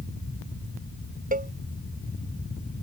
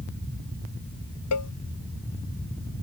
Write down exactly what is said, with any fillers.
(no speech)